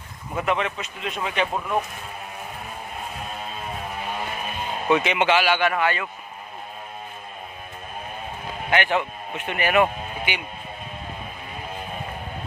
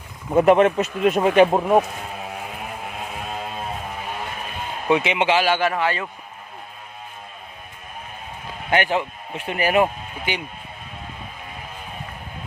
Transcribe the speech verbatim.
Maganda pa rin pwesto doon sa may kay Burnok. Kung kayo mag-aalaga ng hayop. Ay, sa pwesto ni ano, itim.